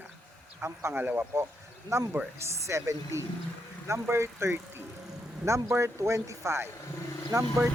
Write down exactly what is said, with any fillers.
Ang pangalawa po, number seventeen, number thirty, number twenty-five, number